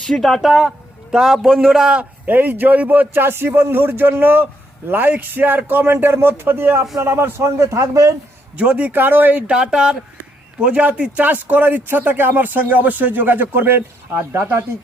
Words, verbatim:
Data. তা বন্ধুরা, এই জৈব চাষি বন্ধুর জন্য লাইক শেয়ার কমেন্টের মধ্য দিয়ে আপনারা আমার সঙ্গে থাকবেন। যদি কারো এই ডাটার প্রজাতি চাষ করার ইচ্ছা থাকে আমার সঙ্গে অবশ্যই যোগাযোগ করবেন। আর ডাটাটি